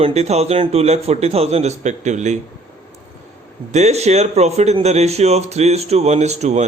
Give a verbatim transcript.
twenty thousand and two lakh forty thousand respectively. They share profit in the ratio of three is to one is to one.